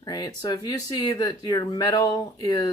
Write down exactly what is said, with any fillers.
right? So if you see that your metal is